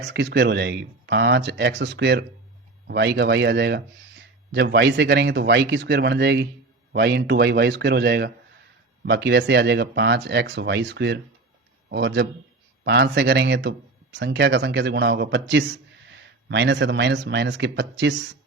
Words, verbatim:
X की square हो जाएगी, पाँच एक्स स्क्वायर वाई का वाई आ जाएगा। जब वाई से करेंगे तो वाई की स्क्वायर बन जाएगी, Y into Y Y square हो जाएगा, बाकी वैसे आ जाएगा पाँच एक्स वाई स्क्वायर। और जब पाँच से करेंगे तो संख्या का संख्या से गुणा होगा, पच्चीस माइनस है तो माइनस, माइनस के पच्चीस